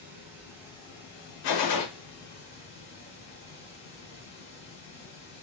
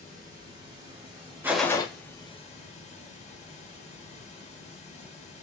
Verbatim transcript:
(no speech)